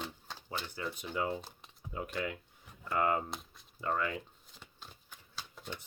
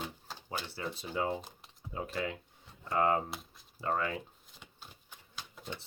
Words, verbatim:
what is there to know? Okay, um, all right. Let's